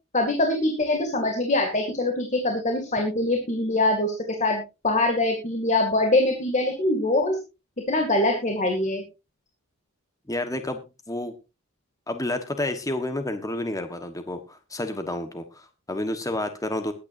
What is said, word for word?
कभी-कभी पीते हैं तो समझ में भी आता है कि चलो ठीक है, कभी-कभी फन के लिए पी लिया, दोस्तों के साथ बाहर गए पी लिया, बर्थडे में पी लिया, लेकिन रोज़ कितना गलत है भाई ये। यार देख अब वो अब लत पता है ऐसी हो गई मैं कंट्रोल भी नहीं कर पाता हूँ। देखो सच बताऊँ तो अभी तुझसे बात कर रहा हूँ तो